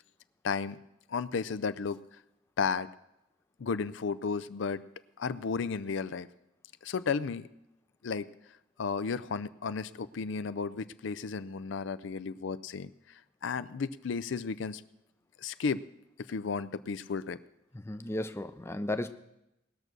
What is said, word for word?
Time on places that look bad, good in photos, but are boring in real life. So tell me, like, uh, your hon- honest opinion about which places in Munnar are really worth seeing, and which places we can s- skip if we want a peaceful trip. Mhm. Yes, bro, and that is